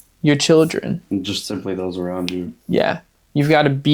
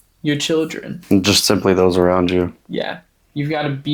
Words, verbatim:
your children. Just simply those around you. Yeah. You've got to be